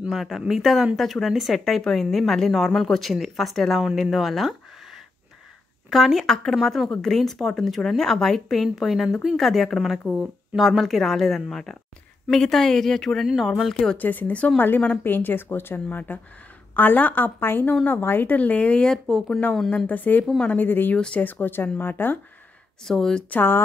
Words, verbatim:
అన్నమాట. మిగతాదంతా చూడండి సెట్ అయిపోయింది, మళ్ళీ నార్మల్కి వచ్చింది ఫస్ట్ ఎలా ఉండిందో అలా. కానీ అక్కడ మాత్రం ఒక గ్రీన్ స్పాట్ ఉంది చూడండి, ఆ వైట్ పెయింట్ పోయినందుకు ఇంకా అది అక్కడ మనకు నార్మల్కి రాలేదన్నమాట. మిగతా ఏరియా చూడండి నార్మల్కి వచ్చేసింది. సో మళ్ళీ మనం పెయింట్ చేసుకోవచ్చు అనమాట. అలా ఆ పైన ఉన్న వైట్ లేయర్ పోకుండా ఉన్నంతసేపు మనం ఇది రీయూజ్ చేసుకోవచ్చు అనమాట. సో చాలా